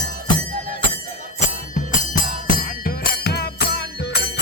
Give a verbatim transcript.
(no speech)